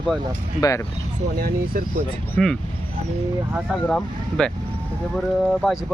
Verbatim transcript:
बर बर सोन्या आणि सरपंच आणि हा संग्राम बर त्याच्याबरोबर भाजी